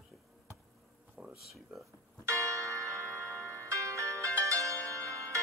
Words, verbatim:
I want to see that.